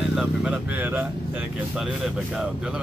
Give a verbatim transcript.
La primera piedra es que el talio de pecado. Dios